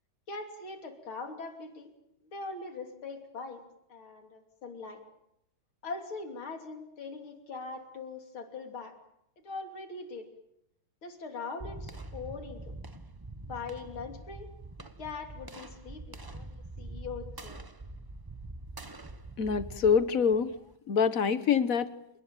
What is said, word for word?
Cats hate accountability, they only respect vibes and uh, sunlight. Also, imagine telling a cat to suckle back. It already did, just around its own ego. By lunch break, cat would be sleeping on a C E O chair. That's so true. But I feel that